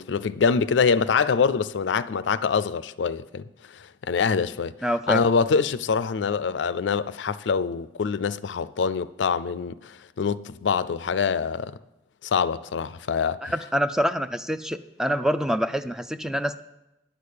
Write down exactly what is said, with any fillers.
اللي في الجنب كده، هي مدعكه برضو بس مدعكه مدعكه اصغر شويه، فاهم؟ يعني اهدى شويه. اه انا ما فاهم. بطيقش بصراحه ان انا ابقى ان انا ابقى في حفله وكل الناس محوطاني وبتاع، من ننط في بعض وحاجه صعبه بصراحه. ف انا بس- انا بصراحه ما حسيتش، انا برضو ما بحس ما حسيتش ان انا